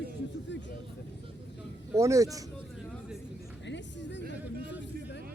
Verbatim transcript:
on üç